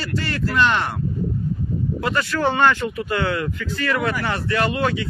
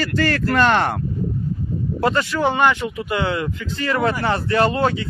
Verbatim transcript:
Ты к нам подошел, начал тут фиксировать нас, диалоги.